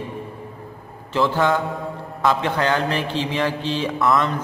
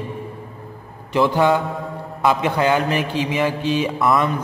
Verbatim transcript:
चौथा, आपके ख्याल में कीमिया की आम